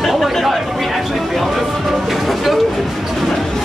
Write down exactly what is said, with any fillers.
Oh my god, we actually failed this?